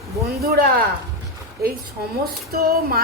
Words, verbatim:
বন্ধুরা এই সমস্ত